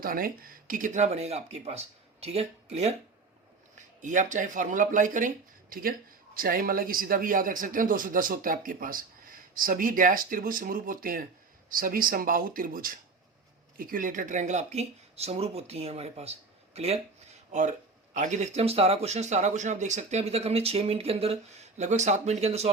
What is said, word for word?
बताना है कि कितना बनेगा आपके पास। ठीक है, क्लियर। ये आप चाहे फार्मूला अप्लाई करें, ठीक है, चाहे मतलब कि सीधा भी याद रख सकते हैं, दो सौ दस होता है आपके पास। सभी डैश त्रिभुज समरूप होते हैं, सभी समबाहु त्रिभुज इक्विलेटरल ट्रायंगल आपकी समरूप होती हैं हमारे पास। क्लियर। और आगे देखते हैं हम सतारह क्वेश्चन। सतारह क्वेश्चन आप देख सकते हैं, अभी तक हमने छः मिनट के अंदर लगभग सात मिनट के अंदर